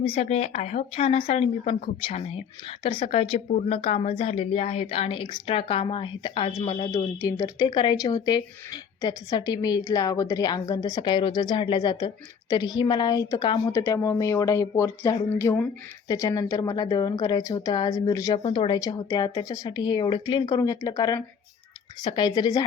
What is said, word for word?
तुम्ही सगळे I hope छान असाल आणि मी पण खूप छान आहे. तर सकाळचे पूर्ण कामं झालेली आहेत आणि एक्स्ट्रा कामं आहेत आज मला दोन तीन, तर ते करायचे होते. त्याच्यासाठी मी इथला अगोदर हे अंगण तर सकाळी रोजच झाडलं जातं, तरीही मला इथं काम होतं त्यामुळे मी एवढा हे पोर्च झाडून घेऊन त्याच्यानंतर मला दळण करायचं होतं. आज मिरच्या पण तोडायच्या होत्या, त्याच्यासाठी हे एवढं क्लीन करून घेतलं, कारण सकाळी जरी झाड